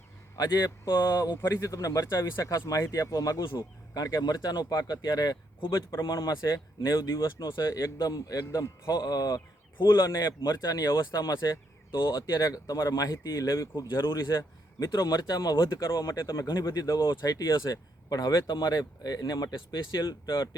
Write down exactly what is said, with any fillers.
આજે હું ફરીથી તમને મરચાં વિશે ખાસ માહિતી આપવા માગું છું, કારણ કે મરચાંનો પાક અત્યારે ખૂબ જ પ્રમાણમાં છે, નેવું દિવસનો છે, એકદમ એકદમ ફૂલ અને મરચાંની અવસ્થામાં છે. તો અત્યારે તમારે માહિતી લેવી ખૂબ જરૂરી છે. મિત્રો, મરચાંમાં વધ કરવા માટે તમે ઘણી બધી દવાઓ છાંટી હશે, પણ હવે તમારે એના માટે સ્પેશિયલ